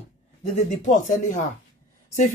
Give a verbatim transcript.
They, they deport anyhow. So if